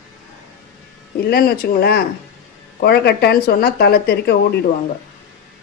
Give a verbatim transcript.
இல்லைன்னு வச்சுங்களேன், குழக்கட்டைன்னு சொன்னால் தலை தெறிக்க ஓடிடுவாங்க.